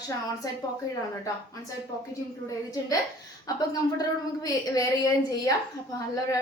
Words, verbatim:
On side pocket ആണ് കേട്ടോ. On side pocket include ചെയ്തിട്ടുണ്ട്. അപ്പം കംഫർട്ടറോട് നമുക്ക് വെയർ ചെയ്യാൻ ചെയ്യാം. അപ്പോൾ നല്ലൊരു